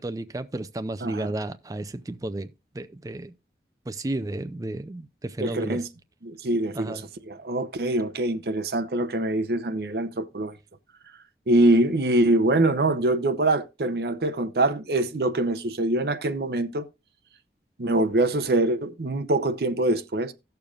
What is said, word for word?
católica, pero está más Ajá. ligada a ese tipo de, de, de pues sí, de, de, de De fenómenos. creencia, sí, de Ajá. filosofía. Ok, ok, interesante lo que me dices a nivel antropológico. Y, y bueno, no, yo, yo para terminarte de contar, es lo que me sucedió en aquel momento, me volvió a suceder un poco tiempo después.